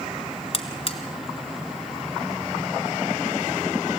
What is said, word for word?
(no speech)